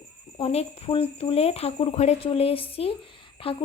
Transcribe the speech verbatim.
অনেক ফুল তুলে ঠাকুর ঘরে চলে এসেছি। ঠাকুর